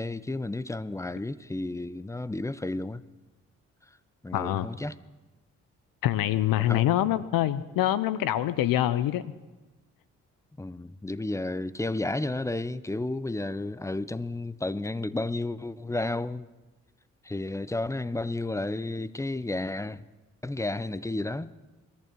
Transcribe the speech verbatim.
Ê, chứ mà nếu cho ăn hoài riết thì nó bị béo phì luôn á, mà người không Ờ, chắc. thằng này mà thằng này nó ốm lắm ơi, nó ốm lắm, cái đầu nó chà giờ vậy đó. Ừ, vậy bây giờ treo giải cho nó đi, kiểu bây giờ ừ trong tuần ăn được bao nhiêu rau thì cho nó ăn bao nhiêu lại cái gà, cánh gà hay này kia gì đó.